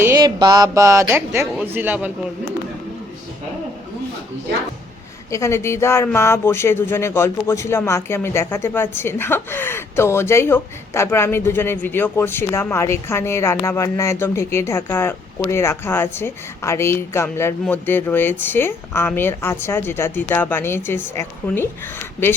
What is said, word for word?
এ বাবা দেখ দেখ ও জিলাবাল পড়বে। এখানে দিদা আর মা বসে দুজনে গল্প করছিলাম, মাকে আমি দেখাতে পাচ্ছি না। তো যাই হোক, তারপর আমি দুজনে ভিডিও করছিলাম। আর এখানে রান্না বান্না একদম ঢেকে ঢাকা করে রাখা আছে। আর এই গামলার মধ্যে রয়েছে আমের আচার, যেটা দিদা বানিয়েছে এখনই। বেশ